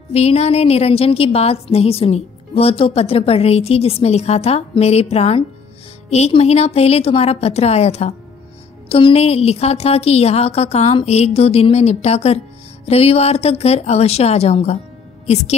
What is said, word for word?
वीणा ने निरंजन की बात नहीं सुनी। वह तो पत्र पढ़ रही थी जिसमें लिखा था, मेरे प्राण, एक महीना पहले तुम्हारा पत्र आया था। तुमने लिखा था कि यहाँ का काम एक दो दिन में निपटाकर रविवार तक घर अवश्य आ जाऊंगा। इसके